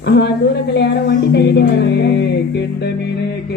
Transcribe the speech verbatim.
தூரத்துல யாரும் வண்டி தள்ளிட்டு